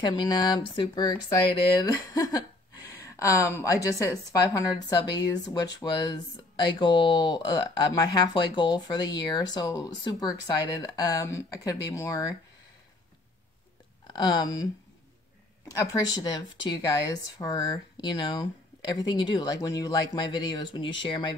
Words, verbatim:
coming up. Super excited. um, I just hit five hundred subbies, which was a goal, uh, my halfway goal for the year. So super excited. Um, I could be more um, appreciative to you guys for, you know, everything you do. Like when you like my videos, when you share my